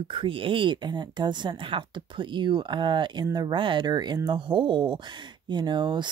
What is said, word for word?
create, and it doesn't have to put you uh, in the red or in the hole, you know.